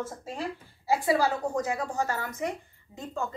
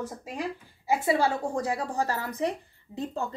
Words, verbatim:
बोल सकते हैं। एक्सेल वालों को हो जाएगा बहुत आराम से। Deep pocket